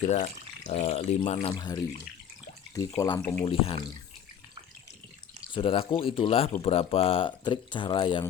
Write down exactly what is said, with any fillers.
kira lima enam hari di kolam pemulihan. Saudaraku, itulah beberapa trik cara yang